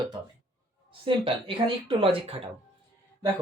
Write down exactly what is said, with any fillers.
করতে হবে। সিম্পল, এখানে একটু লজিক খাটাও। দেখো